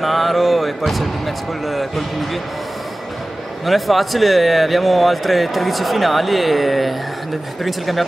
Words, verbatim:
E poi c'è il big match col, col Bubi. Non è facile, abbiamo altre tredici finali e per vincere il campionato